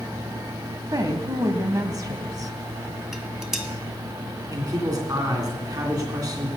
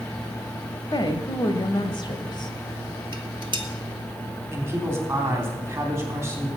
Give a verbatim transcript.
Pray, who were your masters? In people's eyes, the cabbage question